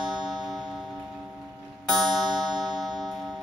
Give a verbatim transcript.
(no speech)